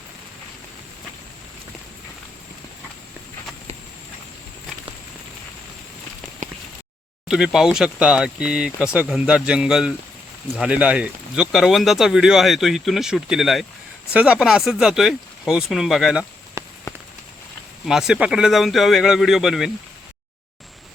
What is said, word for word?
तुम्ही पाहू शकता की कसं घनदाट जंगल झालेलं आहे. जो करवंदाचा व्हिडिओ आहे तो इथूनच शूट केलेला आहे. सहज आपण असंच जातोय हौस म्हणून बघायला. मासे पकडले जाऊन तेव्हा वेगळा व्हिडिओ बनवेन.